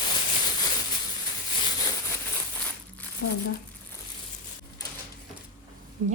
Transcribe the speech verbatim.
Ладно.